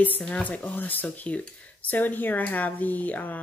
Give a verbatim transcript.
And I was like, oh, that's so cute. So in here I have the um,